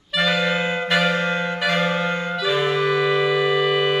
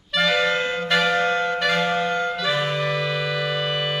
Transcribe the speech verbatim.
(no speech)